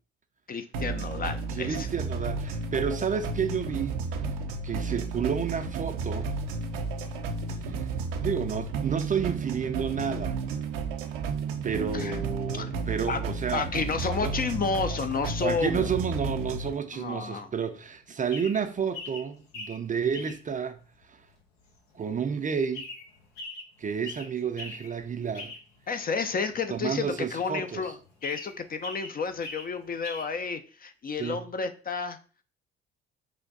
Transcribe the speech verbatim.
Cristian Nodal. Cristian Nodal. Pero ¿sabes qué yo vi? Que circuló una foto. Digo, no, no estoy infiriendo nada. Pero, pero, o sea... Aquí no somos chismosos, no somos... Aquí no somos, no, no somos chismosos. No. Pero salió una foto donde él está con un gay que es amigo de Ángela Aguilar. Ese, ese, es que te estoy diciendo que, que, un influ- que eso que tiene una influencia. Yo vi un video ahí y el sí. hombre está